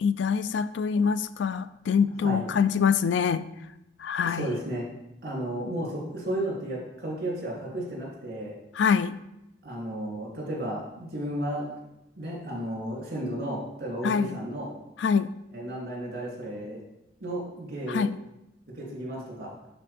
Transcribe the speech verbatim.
偉大さと言いますか、伝統をはい。感じますね。はい。そうですね。あの、もうそ、そういうのってや歌舞伎役者は隠してなくて、はい。あの、例えば自分はね、あの、先祖の、例えばおじいはい。さんの、はい。えー何代目誰それの芸をはい。受け継ぎますとか、